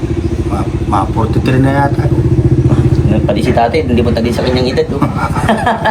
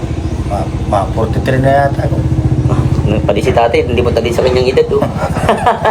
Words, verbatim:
Mga forty-three na yata ako. Pati si tatay, hindi mo tagin sa kanyang edad, oh.